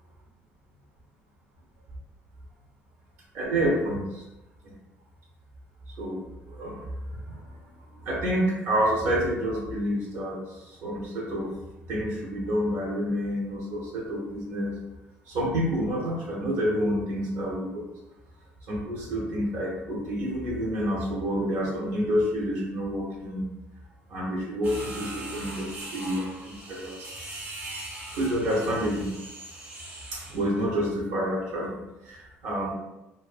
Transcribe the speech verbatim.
I get your point. Yeah. So um, I think our society just believes that some set of things should be done by women or some set of business. Some people, not actually, not everyone thinks that way, but some people still think like, okay, even if women are to work, there are some industries they should not work in, and they should work in this different industry and things like that. So it's understandable, but it's not justified actually. Um,